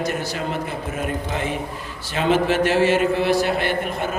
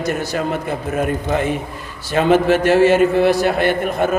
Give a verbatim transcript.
Syekh Ahmad Kabir Rifai, Syekh Ahmad Badawi Arif wa Syekh Hayatul Kharra